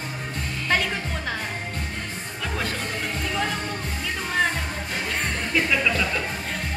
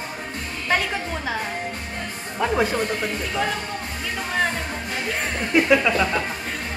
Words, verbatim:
Talikod muna. Paano ba siya matatalikod? Hindi ko alam kung dito muna nag-book.